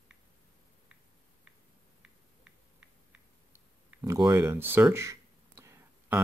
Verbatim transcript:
Go ahead and search.